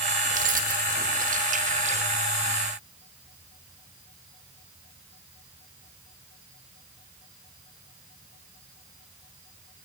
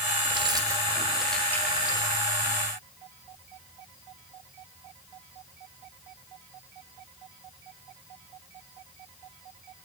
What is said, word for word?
(no speech)